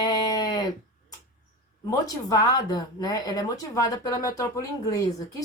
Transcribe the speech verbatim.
é motivada, né? Ela é motivada pela metrópole inglesa, que